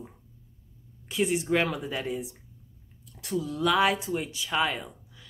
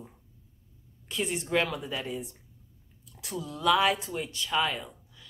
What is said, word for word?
Kizzy's grandmother that is, to lie to a child